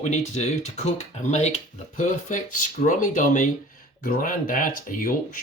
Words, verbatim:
we need to do to cook and make the perfect scrummy dummy Grandad's Yorkshire